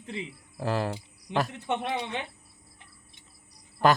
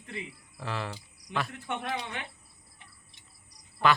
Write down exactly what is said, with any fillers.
মিস্ত্রি হ্যাঁ মিস্ত্রি ছশো টাকা পাবে